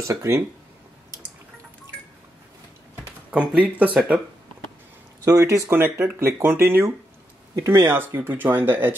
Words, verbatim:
screen. Complete the setup. So it is connected. Click continue. It may ask you to join the H